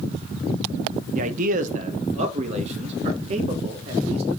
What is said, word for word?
The idea is that up relations are capable at least of